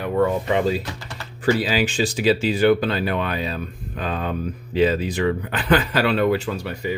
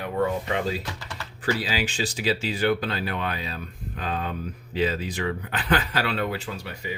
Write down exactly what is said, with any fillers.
Uh, we're all probably pretty anxious to get these open. I know I am. Um, yeah, these are, I don't know which one's my favorite.